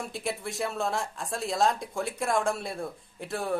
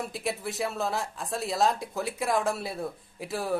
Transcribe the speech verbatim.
Ticket విషయంలోన అసలు ఎలాంటి కొలిక్కి రావడం లేదు. ఇటు